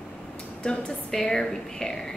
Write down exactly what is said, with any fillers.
Don't despair, repair.